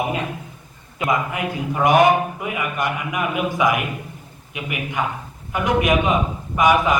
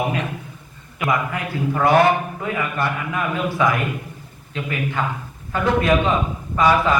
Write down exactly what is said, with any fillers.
เนี่ยปฏิบัติให้ถึงพร้อมด้วยอาการอันน่าเลื่อมใสจะเป็นธรรมถ้ารูปเดียวก็ปราศ